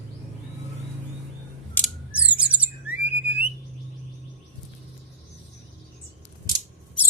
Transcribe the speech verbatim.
(no speech)